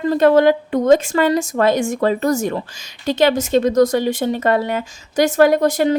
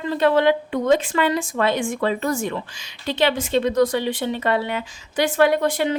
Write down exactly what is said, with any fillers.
में क्या बोला, to x minus Y is equal to zero. ठीक है, अब इसके भी दो सोल्यूशन निकालने हैं। तो इस वाले क्वेश्चन में